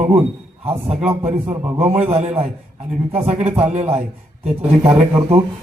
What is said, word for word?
बघून हा सगळा परिसर भगवामय झालेला आहे आणि विकासाकडे चाललेला आहे. त्याचे कार्य करतो.